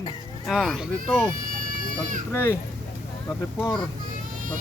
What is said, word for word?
Ah. thirty-two, thirty-three, thirty-four,